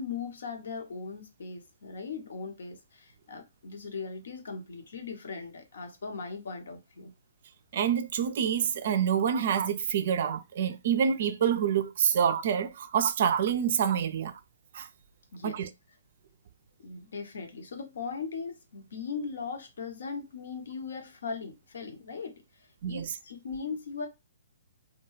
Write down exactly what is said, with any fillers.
moves at their own space, right? Own pace. Uh, this reality is completely different as per my point of view. And the truth is, uh, no one has it figured out. And even people who look sorted are struggling in some area. What you Yes, definitely. So the point is, being lost doesn't mean you are falling, failing, right? It Yes. it means you are